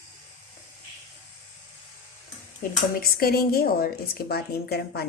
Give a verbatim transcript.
इनको मिक्स करेंगे और इसके बाद नीम गर्म पानी